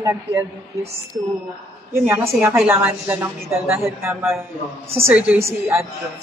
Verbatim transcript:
nag-P L D is to, yun nga, kasi nga kailangan nila ng needle dahil nga mag, sa surgery si Auntie.